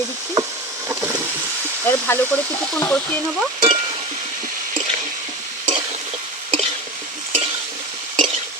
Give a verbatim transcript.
দিচ্ছি। এর ভালো করে কিছুক্ষণ কষিয়ে নেব।